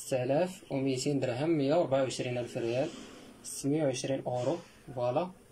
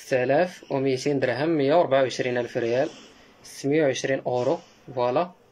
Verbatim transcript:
ستة آلاف ومئتين درهم، مية وربعة وعشرين ألف ريال، ستمية وعشرين أورو. فوالا